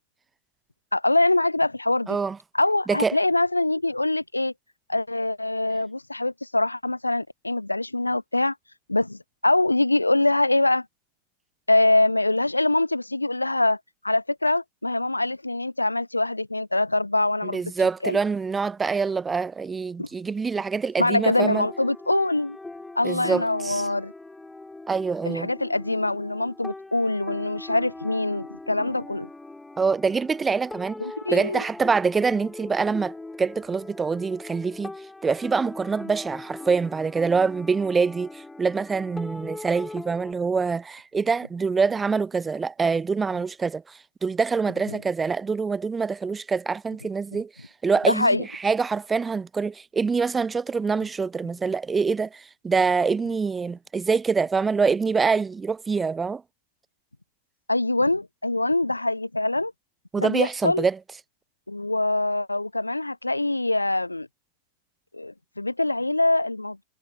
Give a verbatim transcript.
أ الله أنا معاكِ بقى في الحوار ده، آه، أو ده ك هتلاقي مثلًا ييجي يقول لِك إيه، آآ بُصّي يا حبيبتي الصراحة مثلًا إيه ما تزعليش منها وبتاع، بس أو ييجي يقول لها إيه بقى، آآ ما يقولهاش إلا مامتي، بس ييجي يقول لها على فكرة ما هي ماما قالت لي إن أنتِ عملتِ واحد، اتنين، تلاتة، أربعة وأنا مبسوط بالضبط، اللي جدًا. هو نقعد بقى يالّا بقى ي يجيب لي الحاجات معنى القديمة كده إن فاهمة؟ مامته بتقول، الله بالضبط، ينور. أيوه، أيوه. الحاجات القديمة وإن مامته بتقول وإنه مش عارف مين، الكلام ده كله. آه، ده غير بيت العيلة كمان بجد حتى بعد كده إن أنتِ بقى لمّا بجد خلاص بتقعدي وتخلّفي، بتبقى في بقى مقارنات بشعة حرفيًا بعد كده، اللي هو ما بين ولادي، ولاد مثلًا سلايفي فاهمة؟ اللي هو إيه ده! دول ولادها عملوا كذا، لأ دول ما عملوش كذا، دول دخلوا مدرسة كذا، لأ دول و دول ما دخلوش كذا، عارفة أنتِ الناس دي؟ اللي هو ده أي حقيقي. حاجة حرفيًا هنقارن ابني مثلًا شاطر، ابنها مش شاطر مثلًا، لأ إيه إيه ده! ده ابني إزاي كده! فاهمة؟ اللي هو ابني بقى يروح فيها فاهمة؟ أيوًا، أيوًا، ده حقيقي فعلًا. وده بيحصل بُص بجد. و وكمان هتلاقي آمم في بيت العيلة الموضوع